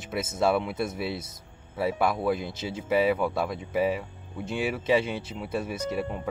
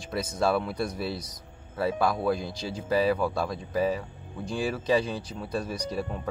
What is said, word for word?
A gente precisava muitas vezes, para ir para a rua, a gente ia de pé, voltava de pé. O dinheiro que a gente muitas vezes queria comprar